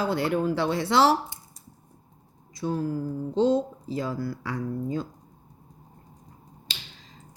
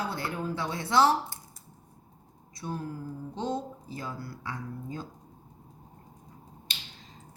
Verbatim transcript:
하고 내려온다고 해서 중국 연안류.